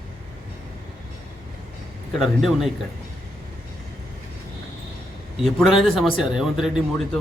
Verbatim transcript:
ఇక్కడ రెండే ఉన్నాయి. ఇక్కడ ఎప్పుడైనా సమస్య రేవంత్ రెడ్డి మోడీతో